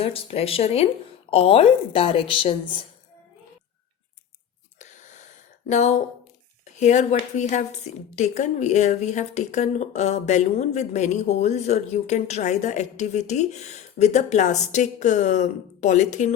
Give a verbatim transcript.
exerts pressure in all directions. Now here what we have taken, we, uh, we have taken a balloon with many holes, or you can try the activity with a plastic uh, polythene